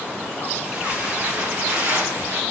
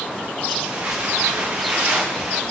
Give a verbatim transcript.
(no speech)